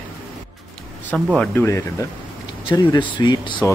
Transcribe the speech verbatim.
സംഭവം അടിപൊളിയായിട്ടുണ്ട്. ചെറിയൊരു സ്വീറ്റ് സോസ്